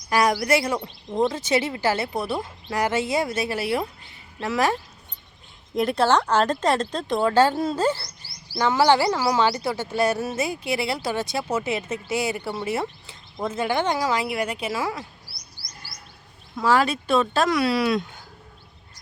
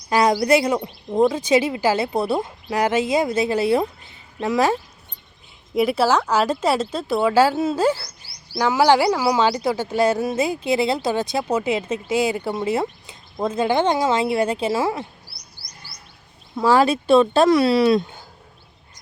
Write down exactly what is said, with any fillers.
விதைகளும் ஒரு செடி விட்டாலே போதும், நிறைய விதைகளையும் நம்ம எடுக்கலாம். அடுத்து அடுத்து தொடர்ந்து நம்மளாவே நம்ம மாடி தோட்டத்தில் இருந்து கீரைகள் தொடர்ச்சியாக போட்டு எடுத்துக்கிட்டே இருக்க முடியும். ஒரு தடவை தாங்க வாங்கி விதைக்கணும். மாடி தோட்டம்